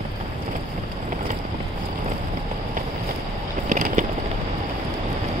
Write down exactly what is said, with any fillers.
(no speech)